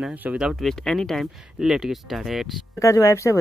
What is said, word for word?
So without waste any time, let's get started. का जो apps है